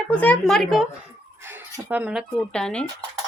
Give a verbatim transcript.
Pusat, mari ko. Apa malah kuda nih.